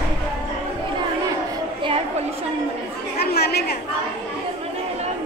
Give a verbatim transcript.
air pollution